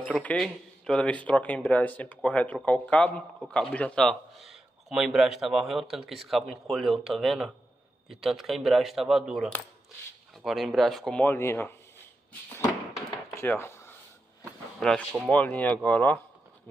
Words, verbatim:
Troquei. Toda vez que troca a embreagem, sempre correto trocar o cabo. O cabo já tá... Como a embreagem estava ruim, tanto que esse cabo encolheu, tá vendo? De tanto que a embreagem estava dura. Agora a embreagem ficou molinha, ó. Aqui, ó. A embreagem ficou molinha agora, ó.